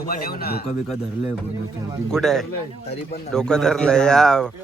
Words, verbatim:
डोका बिका धरलंय कुठे आहे डोकं धरलंय या